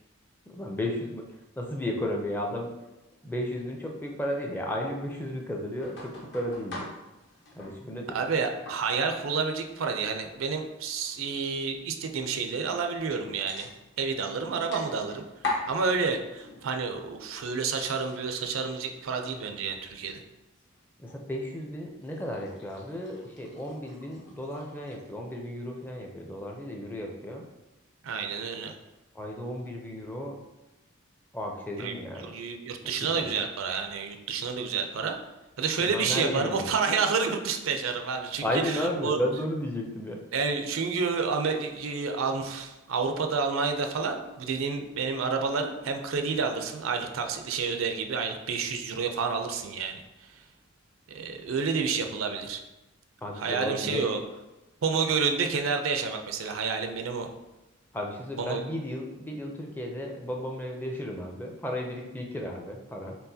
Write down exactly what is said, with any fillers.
Ulan beş yüz bu- nasıl bir ekonomi ya adam, beş yüz bin çok büyük para değil ya. Aylık beş yüz bin kazanıyor. Çok büyük para değil. Kardeşim bu nedir? Abi hayal kurulabilecek bir para değil. Yani benim e, istediğim şeyleri alabiliyorum yani. Evi de alırım, arabamı da alırım. Ama öyle hani şöyle saçarım, böyle saçarım diyecek bir para değil bence yani Türkiye'de. Mesela beş yüz bin ne kadar yapıyor abi? Şey on bir bin dolar falan yapıyor. on bir bin euro falan yapıyor. Dolar değil de euro yapıyor. Aynen öyle. Ayda on bir bin euro. Abi şey değil mi yani? Y- Yurt dışına da güzel para yani. Yurt dışına da güzel para. Ya da şöyle bir Bunlar şey var. nereden O geliyor? parayı alır yurt dışında yaşarım abi. Çünkü Aynen abi. Ben o de onu diyecektim ya. yani çünkü Amerika, Av- Avrupa'da, Almanya'da falan bu dediğim benim arabalar hem krediyle alırsın. Aylık taksitli şey öder gibi aylık beş yüz euroya falan alırsın yani. Ee, öyle de bir şey yapılabilir. Abi şey Hayalim şey olabilir. o. Pomo Gölü'nde kenarda yaşamak mesela. Hayalim benim o. Abi bir şey söyleyeyim. Ben Pomo bir yıl, bir yıl Türkiye'de babamın evinde yaşarım abi. Parayı biriktirir abi. Para.